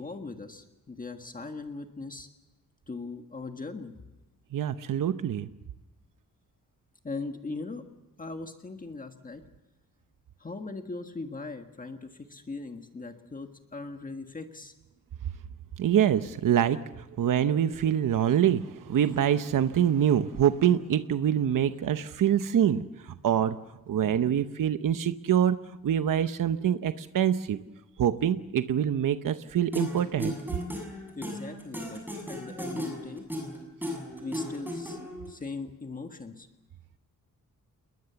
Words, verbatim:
walk with us, they are silent witness to our journey. Yeah, absolutely. And you know, I was thinking last night how many clothes we buy trying to fix feelings that clothes aren't really fixed. Yes, like when we feel lonely, we buy something new, hoping it will make us feel seen. Or when we feel insecure, we buy something expensive, hoping it will make us feel important. Exactly, but at the end of the day, we still s- same emotions.